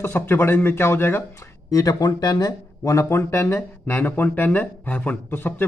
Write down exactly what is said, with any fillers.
तो सबसे बड़ा इनमें क्या हो जाएगा, एट अपॉन टेन है, वन अपॉन टेन है, नाइन अपॉन टेन है, फाइव अपॉन, तो सबसे